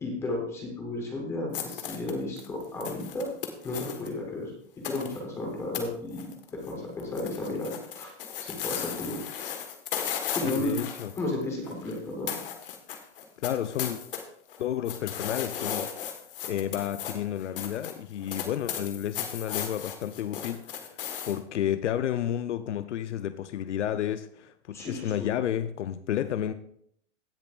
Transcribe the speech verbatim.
Y, pero si tu versión de antes hubiera visto ahorita, no se pudiera creer. Y tiene mucha razón, la verdad, y te pones a pensar esa mirada, se puede hacer como, como, como sentirse completo, ¿no? Claro, son logros personales que uno eh, va adquiriendo en la vida, y bueno, el inglés es una lengua bastante útil porque te abre un mundo, como tú dices, de posibilidades, pues sí, es una sí, llave completamente